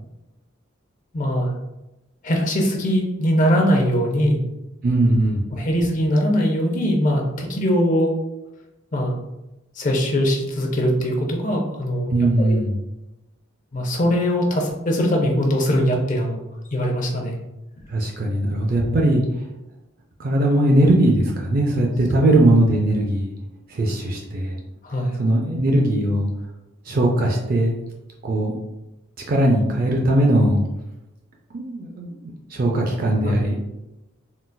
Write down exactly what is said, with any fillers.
まあ、減らしすぎにならないように、うんうん。減りすぎにならないように、まあ、適量を、まあ、摂取し続けるっていうことが、あの、うんうやっぱり、ん。まあ、それを達成するために運動するんやって、あの、言われましたね。確かになるほど。やっぱり体もエネルギーですからね。そうやって食べるものでエネルギー摂取して、はい。そのエネルギーを消化して、こう力に変えるための消化器官ではい。あり